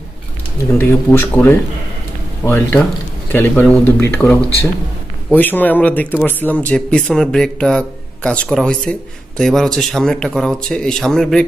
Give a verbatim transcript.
এখান থেকে পুশ করে অয়েলটা ক্যালিপারের মধ্যে ব্লিড করা হচ্ছে। ওই সময় আমরা দেখতে পাচ্ছিলাম যে পিছনের ব্রেকটা কাজ করা হয়েছে, তো এবার হচ্ছে সামনেরটা করা হচ্ছে। এই সামনের ব্রেক